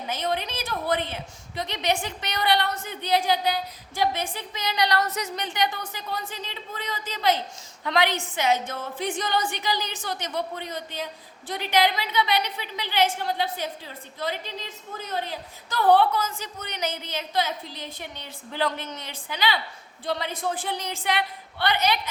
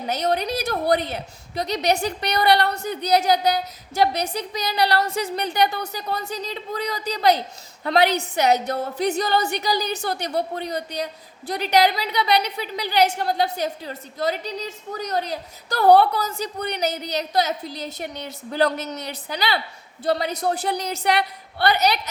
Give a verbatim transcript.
नहीं हो रही नहीं, ये जो हो रही है, क्योंकि बेसिक पे और अलाउंसेस दिए जाते हैं। जब बेसिक पे एंड अलाउंसेस मिलते हैं तो उससे कौन सी नीड पूरी होती है भाई? हमारी जो फिजियोलॉजिकल नीड्स होती है वो पूरी होती है। जो रिटायरमेंट का बेनिफिट मिल रहा है इसका मतलब सेफ्टी और सिक्योरिटी नीड्स पूरी हो रही है। तो हो कौन सी पूरी नहीं रही है? एक तो एफिलिएशन नीड्स, बिलोंगिंग नीड्स है ना, जो हमारी सोशल नीड्स है, और एक